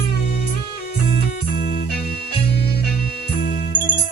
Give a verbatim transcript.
(no speech)